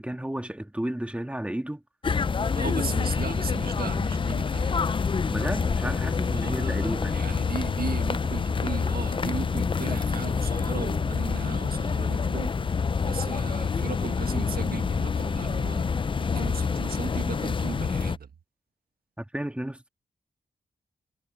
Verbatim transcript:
كان هو شا... الطويل ده شايلها على ايده. هو بس بس لا بس مش ده بجد مش عارف، حاسس ان هي تقريبا يعني دي دي ممكن تكون اه دي ممكن تكون يعني فعلا قصيرة وفعلا قصيرة، بس في رقم لازم يتسجل في الرقم لا اتنين وستين سم ده بيكون بني آدم. عارفين اتنين وستين